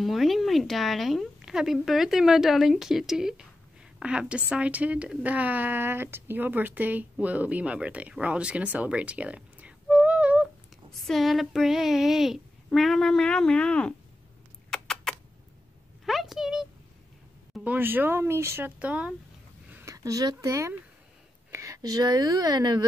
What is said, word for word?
Morning, my darling. Happy birthday, my darling kitty. I have decided that your birthday will be my birthday. We're all just gonna celebrate together. Woo! Celebrate. Meow, meow, meow, meow. Hi, kitty. Bonjour, mes chatons. Je t'aime. J'ai eu un